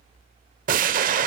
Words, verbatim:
(no speech)